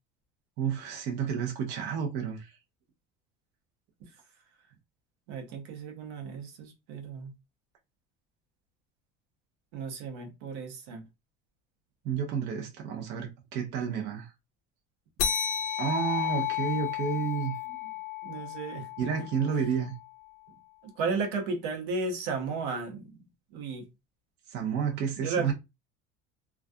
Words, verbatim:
Uf, siento que lo he escuchado, pero A ver, tiene que ser alguno de estos, pero no sé, me voy por esta. yo pondré esta. Vamos a ver qué tal me va. Oh, ok, ok. No sé. Mira, ¿quién lo diría? ¿Cuál es la capital de Samoa? Uy, Samoa, ¿qué es yo eso? la,